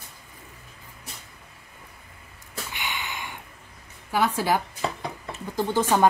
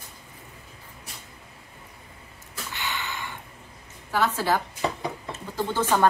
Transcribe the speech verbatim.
Sangat sedap, betul-betul sama